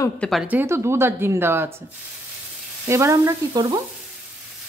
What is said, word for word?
উঠতে পারে, যেহেতু দুধ আর ডিম দেওয়া আছে। এবার আমরা কি করব,